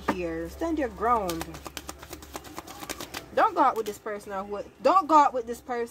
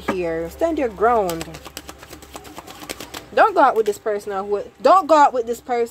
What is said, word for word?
care. Stand your ground. Don't go out with this person or who, don't go out with this person